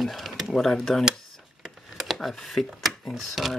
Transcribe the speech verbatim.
what I've done is I've fit inside